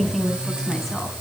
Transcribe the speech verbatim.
anything with books myself.